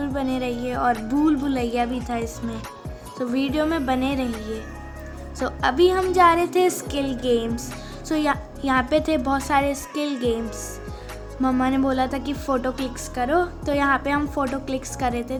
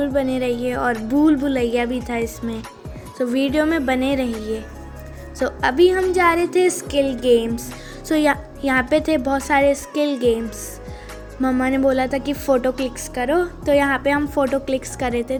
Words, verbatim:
बने रहिए। और भूल भुलैया भी था इसमें, तो वीडियो में बने रहिए। सो so, अभी हम जा रहे थे स्किल गेम्स। सो so, यहाँ यहाँ पे थे बहुत सारे स्किल गेम्स। मम्मा ने बोला था कि फ़ोटो क्लिक्स करो, तो यहाँ पे हम फ़ोटो क्लिक्स कर रहे थे।